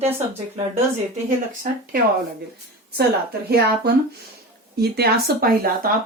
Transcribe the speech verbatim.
त्या सब्जेक्टला डज येते हे लक्षात ठेवावं लागेल. चला तर हे आपण इथे असं पाहिलं. आता